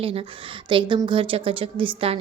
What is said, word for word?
ना तर एकदम घर चकाचक दिसतं आणि